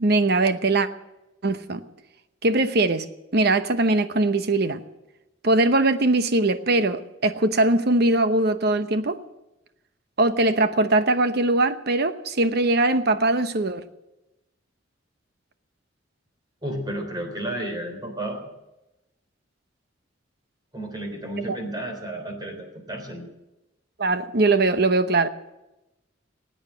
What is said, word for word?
Venga, a ver, te lanzo. ¿Qué prefieres? Mira, esta también es con invisibilidad. ¿Poder volverte invisible, pero escuchar un zumbido agudo todo el tiempo? ¿O teletransportarte a cualquier lugar, pero siempre llegar empapado en sudor? Uf, pero creo que la de llegar empapado como que le quita muchas ventajas a- al teletransportarse, ¿no? Claro, yo lo veo, lo veo claro.